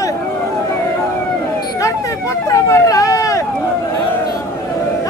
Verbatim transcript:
धरती पुत्र मर रहा है।